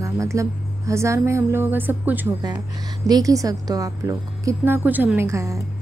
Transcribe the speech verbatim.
मतलब हज़ार में हम लोगों का सब कुछ हो गया। देख ही सकते हो आप लोग कितना कुछ हमने खाया है।